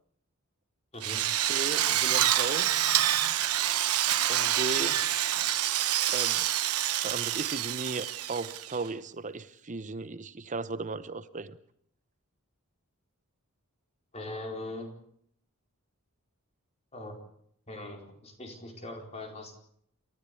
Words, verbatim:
Mhm. C. William Tell und D. Ähm, ähm, das Iphigenie auf Tauris oder Iphigenie, ich, ich kann das Wort immer noch nicht aussprechen. Ähm, oh, hm, ich, ich, ich glaube, ich weiß was.